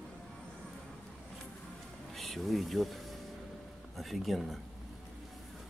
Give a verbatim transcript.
Все идет офигенно.